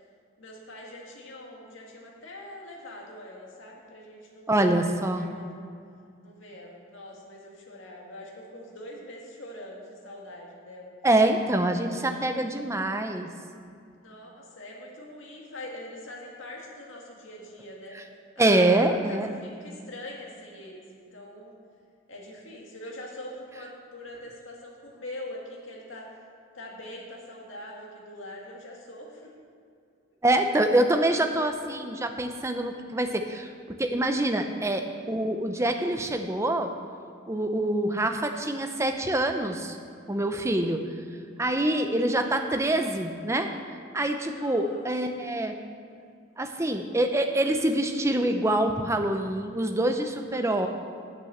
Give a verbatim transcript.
Meus pais já tinham, já tinham até levado ela, sabe? Pra gente não Olha precisar só. também não, não ver ela. Nossa, mas eu chorava. Eu acho que eu fiquei uns dois meses chorando de saudade dela. É, então, a gente se apega demais. Nossa, é muito ruim. fa- Eles fazem parte do nosso dia a dia, né? É, Alguma coisa é. fica estranha sem eles. Então, é difícil. Eu já soube por, por antecipação com o meu aqui, que ele tá, tá bem, tá saudável aqui do lado, e eu já sofro. É, então, eu também já estou assim, já pensando no que, que vai ser. Porque imagina, é, o, o dia que ele chegou, o, o Rafa tinha sete anos, o meu filho. Aí ele já tá treze, né? Aí, tipo, é, é, assim, e- e- eles se vestiram igual pro Halloween, os dois de super